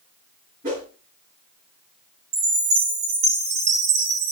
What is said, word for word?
(no speech)